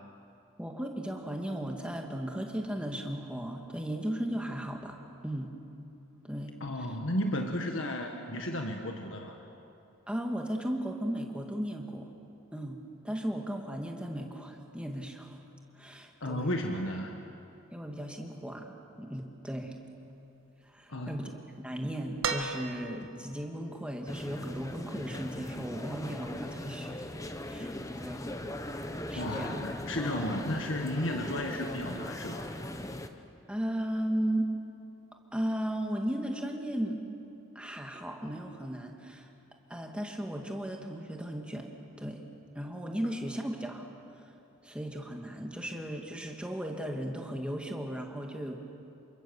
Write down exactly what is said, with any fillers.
我会比较怀念我在本科阶段的生活，对，研究生就还好吧。嗯，对。哦，那你本科是在你是在美国读的吧？啊，我在中国跟美国都念过，嗯，但是我更怀念在美国念的时候，呃，为对，什么呢？因为比较辛苦啊，嗯，对，那比较哦，难念，就是几经崩溃，就是有很多崩溃的瞬间，说我不要念了，我要退学，是这样的。是这样吗？那是您念的专业是比较难是吧？嗯，啊，我念的专业还好，没有很难，呃，但是我周围的同学都很卷，对，然后我念的学校比较好，所以就很难，就是就是周围的人都很优秀，然后就有